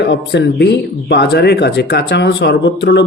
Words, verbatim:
Option B বাজারের কাছে। কাঁচামাল সর্বত্র